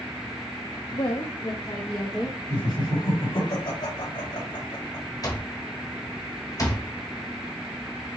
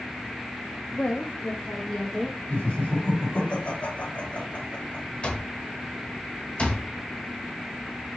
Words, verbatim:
Well, replied the other,